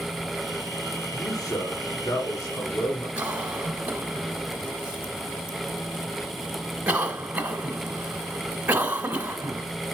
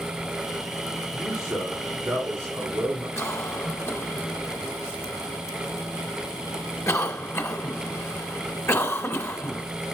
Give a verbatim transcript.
You said that was a romance.